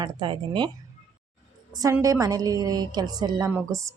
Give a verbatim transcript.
ಮಾಡ್ತಾಯಿದ್ದೀನಿ. ಸಂಡೇ ಮನೇಲಿ ಕೆಲಸ ಎಲ್ಲ ಮುಗಿಸ್